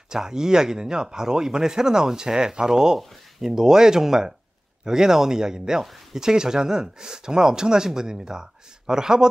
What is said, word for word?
자, 이 이야기는요, 바로 이번에 새로 나온 책, 바로 이 노아의 종말, 여기에 나오는 이야기인데요. 이 책의 저자는 정말 엄청나신 분입니다. 바로 하버드